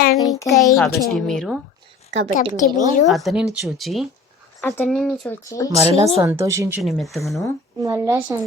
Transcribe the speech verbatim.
కాబట్టి మీరు కాబట్టి మీరు అతనిని చూచి అతనిని చూచి మరలా సంతోషించు నిమిత్తమును మరలా